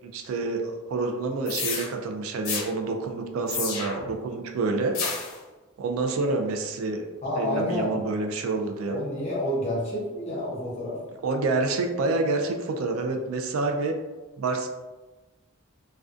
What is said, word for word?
işte horozuna mı şeyine katılmış, hani onu dokunduktan sonra dokunmuş böyle. Ondan sonra Messi Ha, ile Yamal böyle bir şey oldu diye. o niye? O gerçek mi ya o fotoğraf? O gerçek, bayağı gerçek fotoğraf. Evet, Messi harbi Bars